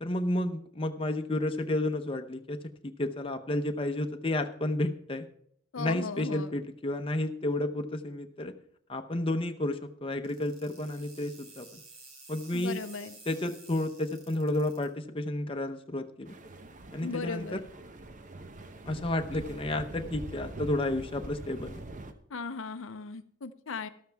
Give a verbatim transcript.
तर मग मग मग माझी क्युरिओसिटी अजूनच वाढली, की अच्छा ठीक आहे, चला आपल्याला जे पाहिजे होतं ते यात पण भेटतंय. हो, नाही हो, स्पेशल हो. फिट किंवा नाही तेवढ्यापुरतं सीमित, तर आपण दोन्हीही करू शकतो. ॲग्रीकल्चर पण आणि ते सुद्धा पण. मग मी बरोबर. त्याच्यात थोडं त्याच्यात पण थोडं-थोडं पार्टिसिपेशन करायला सुरुवात केली आणि त्याच्यानंतर बरोबर. असं वाटलं, की नाही आता ठीक आहे, आता थोडं आयुष्य आपलं स्टेबल आहे. हां, हां, हां. खूप छान.